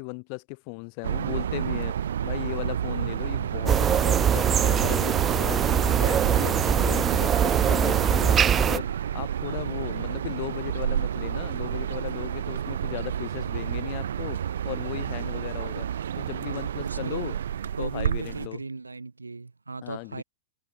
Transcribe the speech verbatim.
One plus के phones हैं, वो बोलते भी हैं, भाई ये वाला फ़ोन ले लो, ये बहुत अच्छा है, बहुत अच्छा है। तो इस चीज़ से मुझे लगता है कि अ, आप थोड़ा वो मतलब कि लो बजट वाला मत लेना, लो बजट वाला लोगे तो उसमें कुछ ज़्यादा फीचर्स देंगे नहीं आपको और वही हैंग वगैरह होगा। तो जब भी वन प्लस का लो तो हाई वेरिएंट लो। ग्रीन लाइन के। हाँ, तो हाँ, ग्री